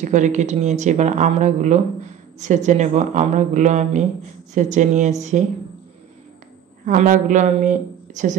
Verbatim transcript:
করে কেটে নিয়েছি। এবার আমড়াগুলো ছেঁচে নেব। আমড়াগুলো আমি ছেঁচে নিয়েছি। আমড়াগুলো আমি ছেঁচে